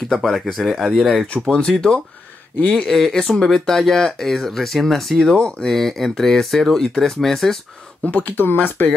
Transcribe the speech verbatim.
poquita para que se le adhiera el chuponcito. Y eh, es un bebé talla eh, recién nacido, eh, entre cero y tres meses, un poquito más pegado